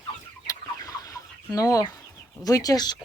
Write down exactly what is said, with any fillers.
Но витяжку